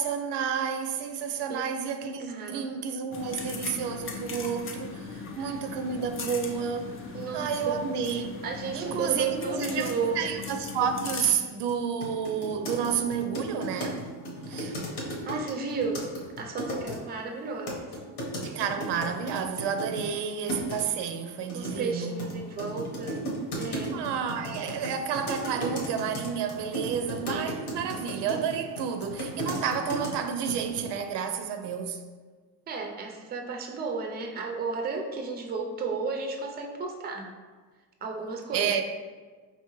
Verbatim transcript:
sensacionais, sensacionais, e aqueles uhum. drinks, um mais delicioso que o outro, muita comida boa. Nossa. Ai, eu amei. A gente inclusive, inclusive eu tenho umas fotos do, do nosso mergulho, né? Ah, você viu? As fotos ficaram maravilhosas. Ficaram maravilhosas, eu adorei esse passeio, foi divino. Peixinhos em volta. Ah, é, é aquela tartaruga marinha, beleza, vai, maravilha, eu adorei tudo. E não tava tão lotado de gente, né, graças a Deus. É, essa foi a parte boa, né? Agora que a gente voltou, a gente consegue postar algumas coisas. É.